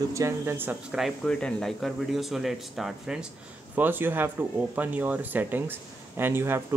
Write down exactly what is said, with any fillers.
YouTube channel, then subscribe to it and like our video. So let's start, friends. First you have to open your settings and you have to